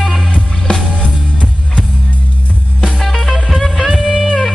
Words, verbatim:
(no speech)